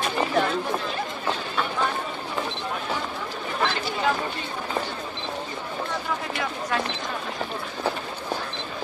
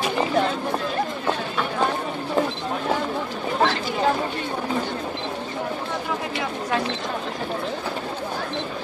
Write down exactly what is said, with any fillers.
Ja mówiłam, że ona trochę zanika.